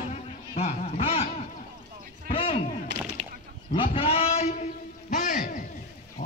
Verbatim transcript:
Nah, nah, prung, lapai, baik.